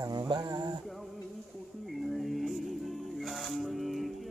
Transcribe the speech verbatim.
tháng ba.